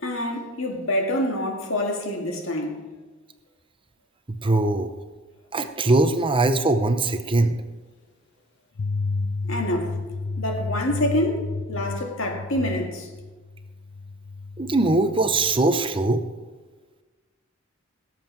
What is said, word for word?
And you better not fall asleep this time. Bro, I closed my eyes for one second. Enough. That one second lasted thirty minutes. The movie was so slow.